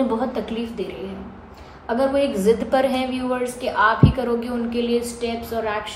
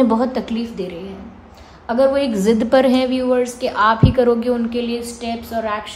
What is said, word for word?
बहुत तकलीफ दे रहे हैं। अगर वो एक जिद पर है व्यूअर्स कि आप ही करोगे उनके लिए स्टेप्स और एक्शन